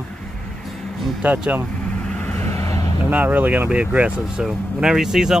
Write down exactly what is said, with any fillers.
and touch them. They're not really going to be aggressive, so whenever you see something